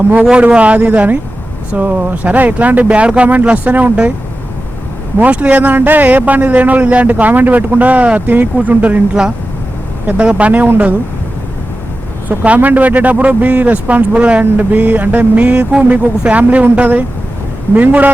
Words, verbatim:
మొగోడు అది ఇది అని. సో సరే ఇట్లాంటి బ్యాడ్ కామెంట్లు వస్తూనే ఉంటాయి. మోస్ట్లీ ఏంటంటే ఏ పని లేని వాళ్ళు ఇలాంటి కామెంట్ పెట్టుకుంటా తిని కూర్చుంటారు ఇంట్లో, పెద్దగా పనే ఉండదు. సో కామెంట్ పెట్టేటప్పుడు బీ రెస్పాన్సిబుల్ అండ్ బీ అంటే మీకు మీకు ఒక ఫ్యామిలీ ఉంటుంది, మేము కూడా